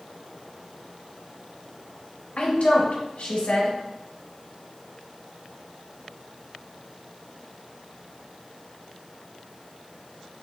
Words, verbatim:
I don't, she said.